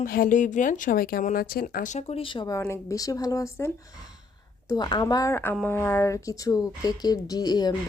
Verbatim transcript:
Hello everyone, সবাই কেমন আছেন? আশা করি সবাই অনেক বেশি ভালো আছেন। তো আবার আমার কিছু কেকের